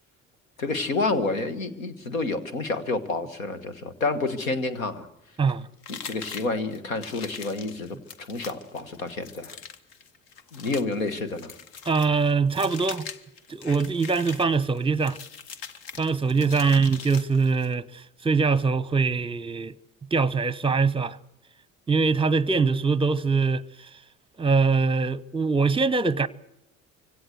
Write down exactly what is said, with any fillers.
这个习惯我也一一直都有，从小就保持了，就是说，当然不是天天看啊，啊，这个习惯一看书的习惯一直都从小保持到现在。你有没有类似的呢？呃，差不多，我一般是放在手机上，放在手机上就是睡觉的时候会调出来刷一刷，因为它的电子书都是，呃，我现在的感。